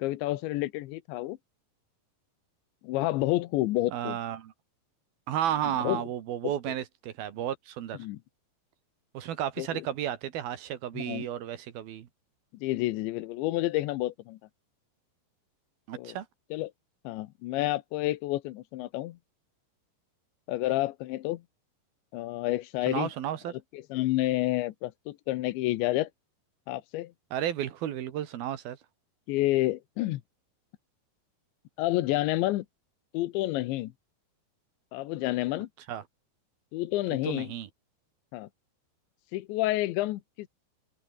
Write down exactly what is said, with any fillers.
कविताओं से रिलेटेड ही था वो। वह बहुत खूब, बहुत खूब। आ, हाँ हाँ हाँ, बहुत वो वो बहुत वो खूब। मैंने देखा है, बहुत सुंदर। हम्म। उसमें काफी तो सारे कवि आते थे, हास्य हाँ, कवि और वैसे कवि। जी जी जी जी बिल्कुल, वो मुझे देखना बहुत पसंद था। तो अच्छा। चलो, हाँ मैं आपको एक वो सुन, सुनाता हूँ, अगर आप कहें तो। अ, एक शायरी सुनाओ सुनाओ सर। आपके सामने प्रस्तुत करने की इजाजत आपसे, अरे बिल्कुल बिल्कुल, सुनाओ सर। कि अब जाने मन तू तो नहीं, अब जाने मन अच्छा। तू तो तू तो नहीं। नहीं। हाँ, सिकवाए गम किस